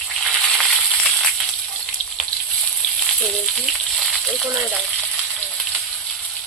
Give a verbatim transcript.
দেখি ওই কোনায় দাও।